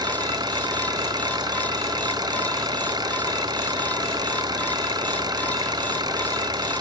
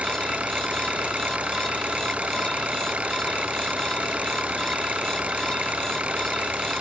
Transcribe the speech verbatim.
(no speech)